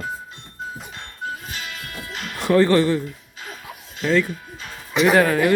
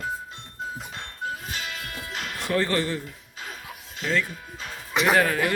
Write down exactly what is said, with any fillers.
어이구 어이구 어이구 여기다가 여기